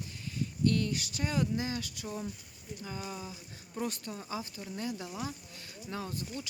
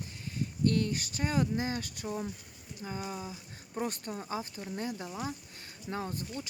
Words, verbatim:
І ще одне, що просто автор не дала на озвучку.